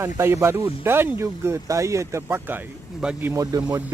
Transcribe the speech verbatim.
Tayar baru dan juga tayar terpakai bagi model-model